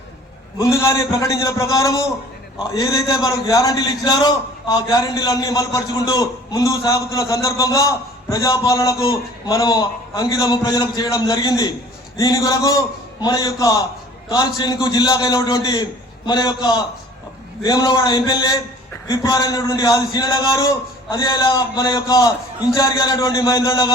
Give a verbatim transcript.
ముందుగానే ప్రకటించిన ప్రకారము ఏదైతే మనకు గ్యారంటీలు ఇచ్చినారో ఆ గ్యారంటీలన్నీ అమలుపరుచుకుంటూ ముందుకు సాగుతున్న సందర్భంగా ప్రజాపాలనకు మనము అంకితము ప్రజలకు చేయడం జరిగింది. దీని కొరకు మన యొక్క కాన్స్టిట్యూషన్ కు జిల్లాకైనటువంటి మన యొక్క వేములవాడ ఎమ్మెల్యే విప్పారైనటువంటి ఆది సీనన్న గారు, అదే మన యొక్క ఇన్ఛార్జ్ అయినటువంటి మహేంద్రన్న